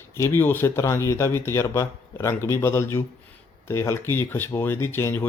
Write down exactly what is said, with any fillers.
ਇਹ ਵੀ ਉਸੇ ਤਰ੍ਹਾਂ ਜੀ, ਇਹਦਾ ਵੀ ਤਜਰਬਾ, ਰੰਗ ਵੀ ਬਦਲ ਜੂ ਅਤੇ ਹਲਕੀ ਜਿਹੀ ਖੁਸ਼ਬੂ ਇਹਦੀ ਚੇਂਜ ਹੋ